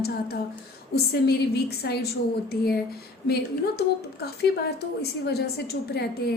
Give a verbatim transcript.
चाहता, उससे मेरी वीक साइड शो होती है, मैं यू नो तो वो काफ़ी बार तो इसी वजह से चुप रहते हैं।